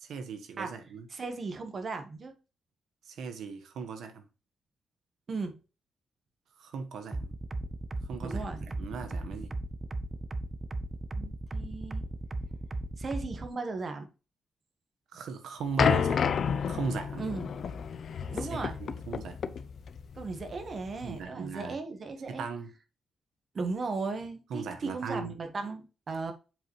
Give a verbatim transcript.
Xe gì chỉ có À, giảm á? xe gì không có giảm chứ? Xe gì không có giảm? Ừ, Không có giảm. Không có đúng giảm, rồi. giảm là giảm cái gì? Thì xe gì không bao giờ giảm? Kh- Không bao giờ giảm. Không giảm. Ừ, đúng Xe rồi. gì không giảm? Câu này dễ Không này, các bạn giảm là dễ, dễ, cái dễ. tăng. Đúng rồi. Không Thì giảm thì là không giảm thì tăng. phải tăng. Ờ,